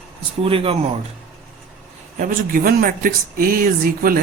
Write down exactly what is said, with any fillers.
इस पूरे का मॉड। यहाँ पे जो given matrix A is equal है